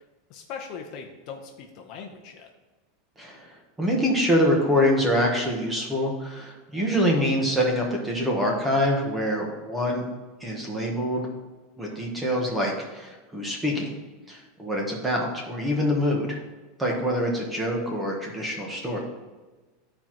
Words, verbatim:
especially if they don't speak the language yet. Well, making sure the recordings are actually useful usually means setting up a digital archive where one is labeled with details like who's speaking, what it's about, or even the mood, like whether it's a joke or a traditional story.